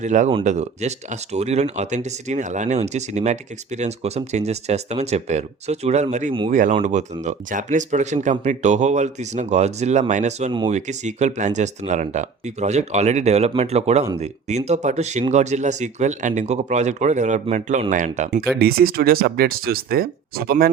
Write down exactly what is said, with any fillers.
లాగా ఉండదు. జస్ట్ ఆ స్టోరీలోని ఆథెంటిసిటీని అలానే ఉంచి సినిమాటిక్ ఎక్స్పీరియన్స్ కోసం చేంజెస్ చేస్తామని చెప్పారు. సో చూడాలి మరి ఈ మూవీ ఎలా ఉండబోతుందో. జాపనీస్ ప్రొడక్షన్ కంపెనీ టోహో వాళ్ళు తీసిన గాడ్జిల్లా మైనస్ వన్ మూవీకి సీక్వెల్ ప్లాన్ చేస్తున్నారంట. ఈ ప్రాజెక్ట్ ఆల్రెడీ డెవలప్మెంట్ లో కూడా ఉంది. దీంతో పాటు షిన్ గాడ్జిల్లా సీక్వెల్ అండ్ ఇంకొక ప్రాజెక్ట్ కూడా డెవలప్మెంట్ లో ఉన్నాయంట. ఇంకా డీసీ స్టూడియోస్ అప్డేట్స్ చూస్తే సూపర్మ్యాన్